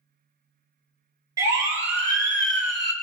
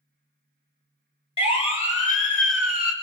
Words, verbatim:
(no speech)